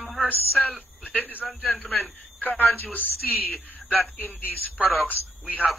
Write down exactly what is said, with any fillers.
herself, ladies and gentlemen. Can't you see that in these products we have